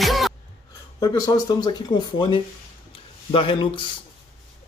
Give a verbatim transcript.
Oi pessoal, estamos aqui com o fone da Renux